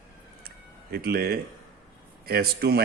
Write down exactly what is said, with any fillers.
એટલે S two